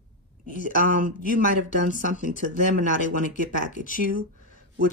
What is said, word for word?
um, you might have done something to them and now they want to get back at you, which